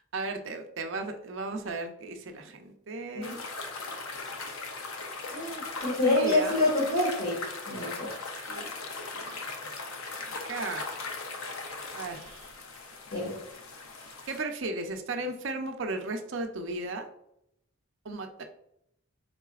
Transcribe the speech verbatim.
A ver, te, te vas- vamos a ver qué dice la gente. Porque debería ser otro jefe. Acá. A ver. Sí. ¿Qué prefieres? ¿Estar enfermo por el resto de tu vida o matar?